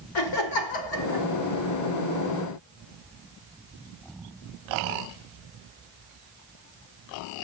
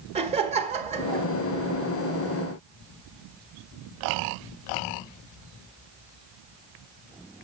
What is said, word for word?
(no speech)